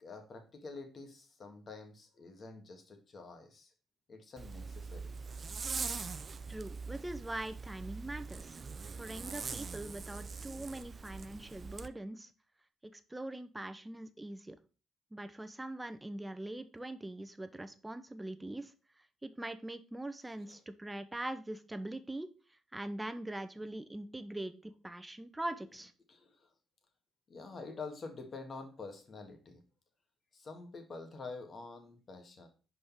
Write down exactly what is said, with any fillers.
Uh, practicality sometimes isn't just a choice, it's a necessary. True, which is why timing matters. For younger people without too many financial burdens, exploring passion is easier. But for someone in their late twenties with responsibilities, it might make more sense to prioritize the stability and then gradually integrate the passion projects. Yeah, it also depends on personality. Some people thrive on passion,